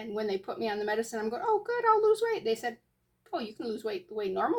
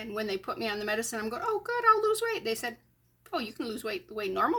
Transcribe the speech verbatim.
And when they put me on the medicine, I'm going, oh, good, I'll lose weight. They said, oh, you can lose weight the way normal